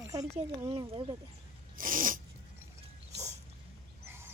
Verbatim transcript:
கடிக்காது, இன்னும் பயப்படாது.